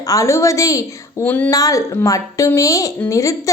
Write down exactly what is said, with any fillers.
அழுவதை உன்னால் மட்டுமே நிறுத்த